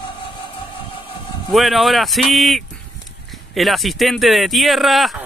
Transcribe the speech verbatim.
Bueno, ahora sí, el asistente de tierra.